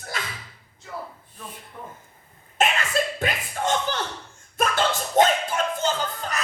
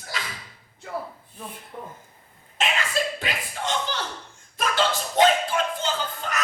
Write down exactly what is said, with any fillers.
En as ek best over wat ons ooit kon voorgevaar